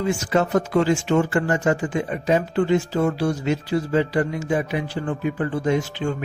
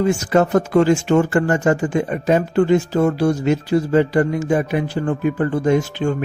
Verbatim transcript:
इस सकाफत को रिस्टोर करना चाहते थे, attempt to restore those virtues by turning the attention of people to the history of